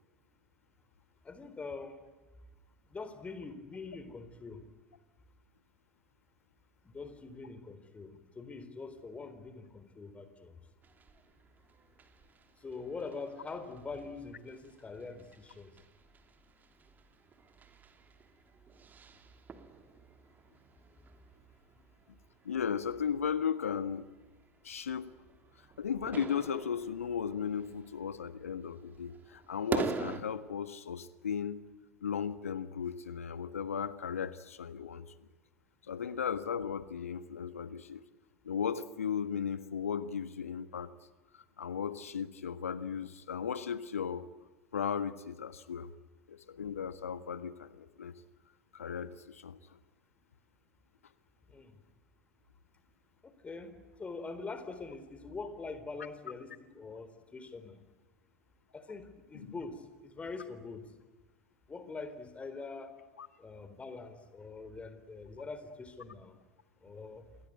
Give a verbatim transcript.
I think um, just being you, being in control, just you being in control. To me, it's just for one being in control over jobs. So, what about how do values influences career decisions? Yes, I think value can shape. I think value just helps us to know what's meaningful to us at the end of the day and what can help us sustain long term growth in uh, whatever career decision you want to make. So I think that's that's what the influence value shapes. You know, what feels meaningful, what gives you impact, and what shapes your values and what shapes your priorities as well. Yes, I think that's how value can influence career decisions. Hmm. Okay. So, and the last question is: Is work-life balance realistic or situational? I think it's both. It varies for both. Work life is either uh, balance or real, uh, is either situational or